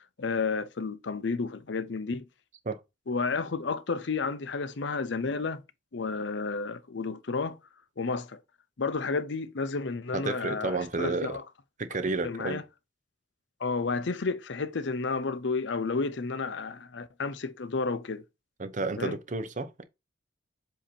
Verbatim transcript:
آه، في التمريض وفي الحاجات من دي. صح. واخد اكتر في عندي حاجه اسمها زماله و... ودكتوراه وماستر. برضو الحاجات دي لازم ان هتفرق انا طبعا اشتغل فيها في اكتر، في هتفرق كاريرك. ايوه. معايا. اه وهتفرق في حته ان انا برضو ايه اولويه ان انا أ- أ- امسك اداره وكده. انت انت تمام. دكتور صح؟